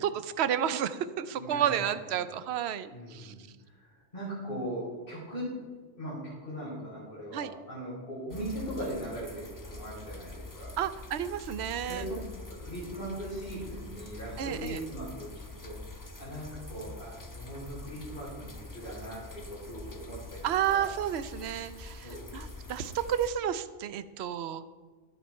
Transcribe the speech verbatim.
ちょっと疲れます。そこまでなっちゃうと、はい。うんうん。なんかこう、曲ま、曲なのかな、これはい。は。あの、こう、お店とかで流れてる曲もあるじゃないですか。あ、ありますね。それをクリスマスシーズンにラストクええええ。リスマスを聴くと、あ、なんかこう、あ、日本のクリスマスの曲だなってこう、すごく思ったりとああ、かそうですね。そう。ララストクリスマスって、えっと